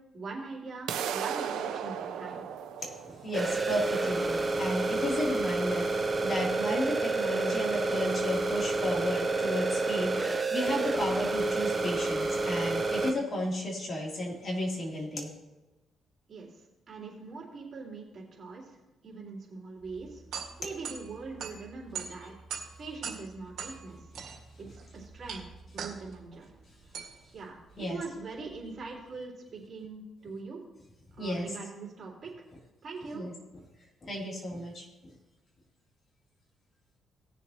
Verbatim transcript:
One idea, one reflection at a time. Yes, perfectly. And it is a reminder that while the technology and the culture push forward towards speed, we have the power to choose patience, and it is a conscious choice in every single day. Yes, and if more people make that choice, even in small ways, maybe the world will remember that patience is not weakness, it's a strength more than danger. Yeah, it was Yes, very insightful speaking to you uh, yes, regarding this topic. Thank you. yes. Thank you so much.